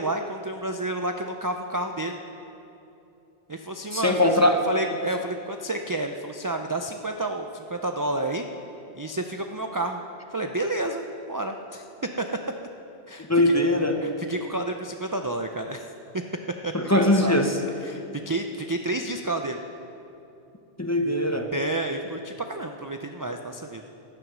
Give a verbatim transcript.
lá, encontrei um brasileiro lá que alocava o carro dele. Ele falou assim, mano, encontrar... eu, falei, eu falei, quanto você quer? Ele falou assim, ah, me dá cinquenta dólares aí e você fica com o meu carro. Eu falei, beleza, bora. Doideira. Fiquei, fiquei com o carro dele por cinquenta dólares, cara. Por quantos dias? Fiquei, fiquei três dias com o carro dele. Que doideira. É, eu curti pra caramba, aproveitei demais, nossa vida.